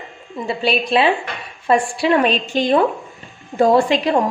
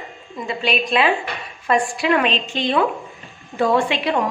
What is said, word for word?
இந்த பிளேட்டில் ஃபஸ்ட்டு நம்ம இட்லியும் தோசைக்கு ரொம்ப